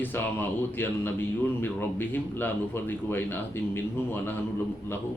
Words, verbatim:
sama utiyan nabiyyun min rabbihim la nufarriqu baina ahadin minhum wa nahnu lahu